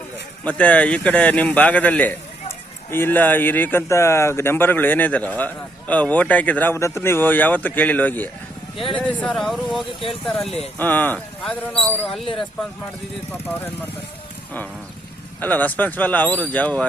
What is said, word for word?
ಮತ್ತೆ ಈ ಕಡೆ ನಿಮ್ಮ ಭಾಗದಲ್ಲಿ ಇಲ್ಲ ಇರಕ್ಕಂತ ನಂಬರ್ಗಳು ಏನಿದಾರೋ ವೋಟ್ ಹಾಕಿದ್ರ ಅವ್ರ ಹತ್ರ ನೀವು ಯಾವತ್ತು ಕೇಳಿಲ್ಲ ಹೋಗಿ? ಕೇಳಿದ್ವಿ ಸರ್, ಅವರು ಹೋಗಿ ಕೇಳ್ತಾರ ಅಲ್ಲಿ, ಆದ್ರೂ ಅವರು ಅಲ್ಲಿ ರೆಸ್ಪಾನ್ಸ್ ಮಾಡ್ತಿದ್ವಿ. ಪಾಪ ಅವ್ರ ಏನ್ ಮಾಡ್ತಾರೆ? ಅಲ್ಲ ರೆಸ್ಪಾನ್ಸಿಬಲ್ ಅವರು ಜಾವ